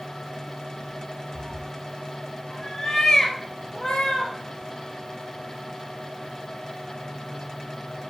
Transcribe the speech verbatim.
(no speech)